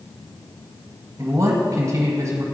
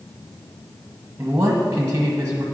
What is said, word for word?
And what continued physical